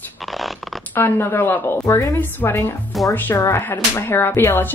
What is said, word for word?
on another level. We're gonna be sweating for sure. I had to put my hair up, but yeah, let's